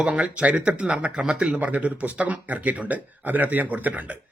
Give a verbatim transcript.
സംഭവങ്ങൾ ചരിത്രത്തിൽ നടന്ന ക്രമത്തിൽ എന്ന് പറഞ്ഞിട്ട് ഒരു പുസ്തകം ഇറക്കിയിട്ടുണ്ട്. അതിനകത്ത് ഞാൻ കൊടുത്തിട്ടുണ്ട്.